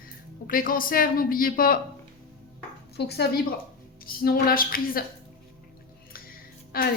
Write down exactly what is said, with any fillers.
Donc les cancers, n'oubliez pas, il faut que ça vibre, sinon on lâche prise. Allez.